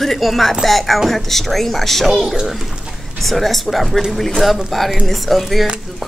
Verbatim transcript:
put it on my back. I don't have to strain my shoulder. So that's what I really, really love about it. And it's a very good